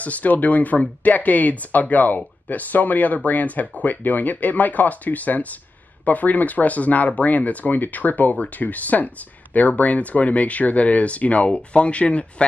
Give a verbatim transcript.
is still doing from decades ago that so many other brands have quit doing. It, it might cost two cents, but Freedom Express is not a brand that's going to trip over two cents. They're a brand that's going to make sure that it is, you know, function, fast,